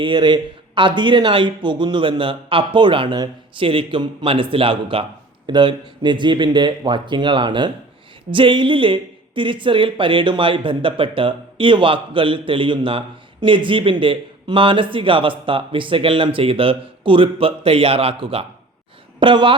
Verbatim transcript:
ഏറെ അധീരനായി പോകുന്നുവെന്ന് അപ്പോഴാണ് ശരിക്കും മനസ്സിലാകുക. ഇത് നജീബിൻ്റെ വാക്യങ്ങളാണ്. ജയിലിലെ തിരിച്ചറിയൽ പരേഡുമായി ബന്ധപ്പെട്ട് ഈ വാക്കുകളിൽ തെളിയുന്ന നജീബിൻ്റെ മാനസികാവസ്ഥ വിശകലനം ചെയ്ത് കുറിപ്പ് തയ്യാറാക്കുക. പ്രവാ